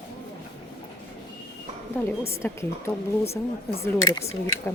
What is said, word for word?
Далі ось такий топ-блуза з люрексу від